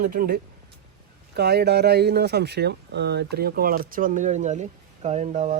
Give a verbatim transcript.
വന്നിട്ടുണ്ട്. കായ ഇടാറായി എന്ന സംശയം. ഇത്രയൊക്കെ വളർച്ച വന്നു കഴിഞ്ഞാൽ കായ ഉണ്ടാവാ